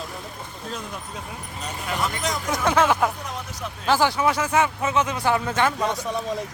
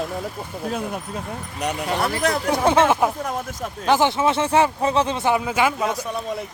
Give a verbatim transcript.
ঠিক আছে ঠিক আছে না না আমাদের সাথে না স্যার সমস্যা স্যার পরে কথা বলবো স্যার আপনি যান আসসালামু আলাইকুম